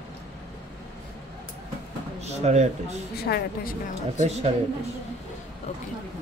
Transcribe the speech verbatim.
সাড়ে আঠাশ সাড়ে আঠাশ গ্রাম আঠাশ সাড়ে আঠাশ ওকে